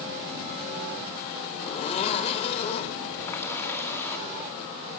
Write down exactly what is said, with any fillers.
(no speech)